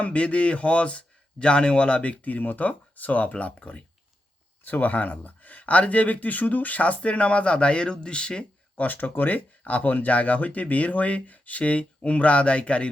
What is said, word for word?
বেদে হজ জানেওয়ালা ব্যক্তির মতো সওয়াব লাভ করে। সুবহানাল্লাহ। আর যে ব্যক্তি শুধু শাস্ত্রের নামাজ আদায়ের উদ্দেশ্যে কষ্ট করে আপন জায়গা হইতে বের হয়ে সেই উমরা আদায়কারী